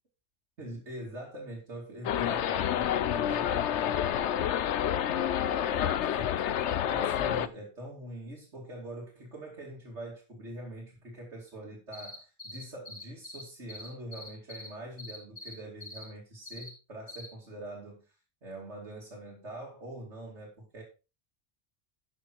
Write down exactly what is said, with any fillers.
Ex exatamente, então eu eu eu acabo indo então assim, é é tão ruim isso, porque agora o que como é que a gente vai descobrir realmente o que que a pessoa ali tá dissa dissociando realmente a imagem dela do que deve realmente ser, para ser considerado, eh, uma doença mental ou não, né, porque